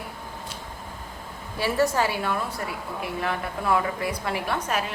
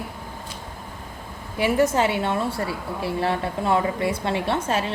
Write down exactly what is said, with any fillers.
எந்த சாரீனாலும் சரி ஓகேங்களா, டக்குன்னு ஆர்டர் ப்ளேஸ் பண்ணிக்கலாம். சாரீ